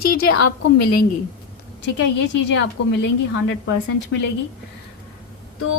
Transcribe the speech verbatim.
चीज़ें आपको मिलेंगी, ठीक है, ये चीज़ें आपको मिलेंगी, हंड्रेड परसेंट मिलेगी। तो